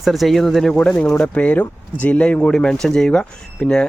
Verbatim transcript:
Answer ചെയ്യുന്നതിന് കൂടെ നിങ്ങളുടെ പേരും ജില്ലയും കൂടി മെൻഷൻ ചെയ്യുക. പിന്നെ